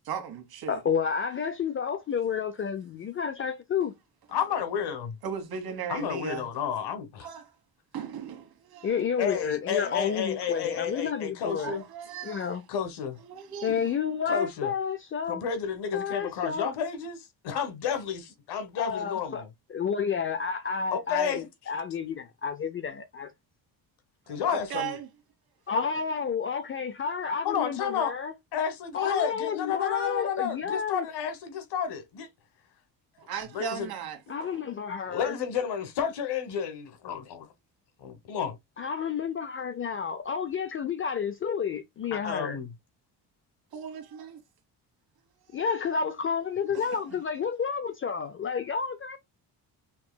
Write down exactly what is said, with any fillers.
Something shit. Uh, well, I guess she's the ultimate weirdo because you kind of attracted too. I'm not a weirdo. It was visionary. I'm not a weirdo at all. I'm. You're, you're hey, weird. Hey, you're hey, hey, hey, hey, hey, hey, Kosha. You know, Kosha. Yeah, you Kosha. Compared to the niggas that came across your pages, I'm definitely, I'm definitely uh, normal. Well, yeah, I, I, okay. I, I'll give you that. I'll give you that. I, Cause y'all have some. Oh, okay. Her. I Hold on, time out. Ashley, go oh, ahead. Get, no, no, no, no, no, no, no. Yes. Get started, Ashley. Get started. Get. I shall not. I remember her. Ladies and gentlemen, start your engine. Come on. I remember her now. Oh yeah, cause we got into it. Me and her. Um, Foolishness. Yeah, cause I was calling niggas out. Cause like, what's wrong with y'all? Like, y'all okay?